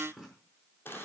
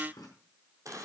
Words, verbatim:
(no speech)